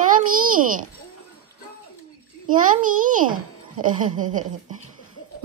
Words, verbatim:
Yummy. Yummy.